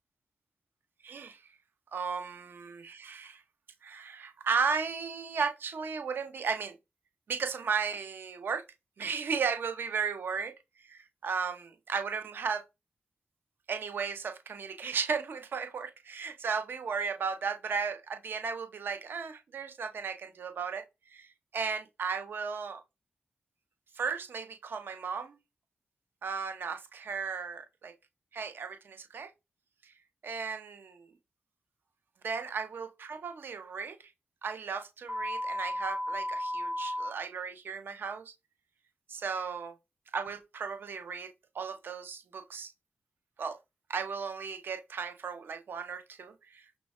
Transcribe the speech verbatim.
Um, I actually wouldn't be. I mean, because of my work, maybe I will be very worried. Um, I wouldn't have any ways of communication with my work, so I'll be worried about that. But I, at the end, I will be like, ah, there's nothing I can do about it, and I will first maybe call my mom uh, and ask her like, hey, everything is okay, and then I will probably read. I love to read, and I have like a huge library here in my house. So I will probably read all of those books. Well, I will only get time for like one or two,